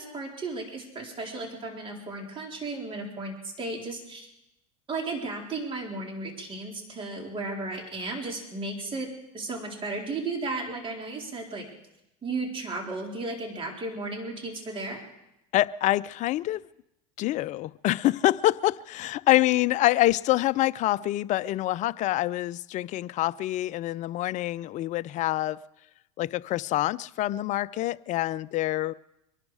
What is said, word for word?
part too. Like especially like if I'm in a foreign country, I'm in a foreign state, just like adapting my morning routines to wherever I am just makes it so much better. Do you do that? Like I know you said like you travel. Do you like adapt your morning routines for there? I, I kind of do. I mean, I, I still have my coffee, but in Oaxaca, I was drinking coffee, and in the morning, we would have like a croissant from the market, and there